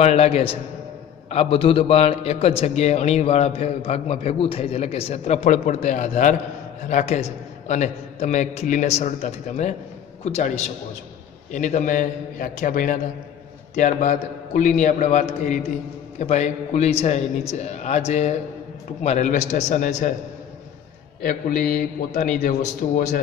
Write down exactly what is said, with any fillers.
દબાણ લાગે છે, આ બધું દબાણ એક જ જગ્યાએ અણીવાળા ભાગમાં ભેગું થાય છે, એટલે કે ક્ષેત્રફળ પર તે આધાર રાખે છે અને તમે ખીલીને સરળતાથી તમે ખૂંચાડી શકો છો. એની તમે વ્યાખ્યા ભણ્યા હતા. ત્યારબાદ કુલીની આપણે વાત કરી હતી કે ભાઈ કુલી છે એ નીચે આ જે ટૂંકમાં રેલવે સ્ટેશને છે એ કુલી પોતાની જે વસ્તુઓ છે